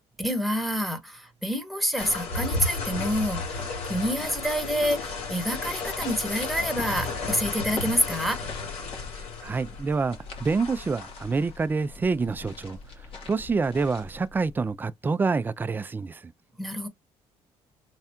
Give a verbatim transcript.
では、弁護士や作家についても、国や時代で描かれ方に違いがあれば教えていただけますか？はい。では、弁護士はアメリカで正義の象徴、ロシアでは社会との葛藤が描かれやすいんです。なるほど。